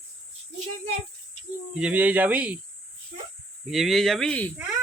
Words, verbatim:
ভিজে ভিজে যাবি ভিজে ভিজে যাবি